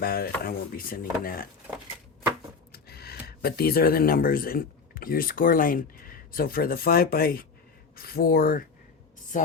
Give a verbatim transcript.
about it. I won't be sending that. But these are the numbers in your score line. So for the five by four